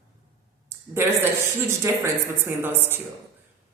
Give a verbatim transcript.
There's a huge difference between those two.